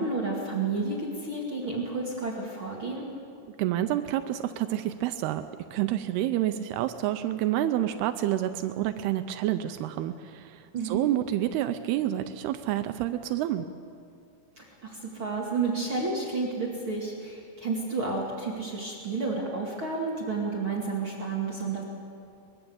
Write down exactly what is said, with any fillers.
oder Familie gezielt gegen Impulskäufe vorgehen? Gemeinsam klappt es oft tatsächlich besser. Ihr könnt euch regelmäßig austauschen, gemeinsame Sparziele setzen oder kleine Challenges machen. So Mhm. motiviert ihr euch gegenseitig und feiert Erfolge zusammen. Ach super, so eine Challenge klingt witzig. Kennst du auch typische Spiele oder Aufgaben, die beim gemeinsamen Sparen besonders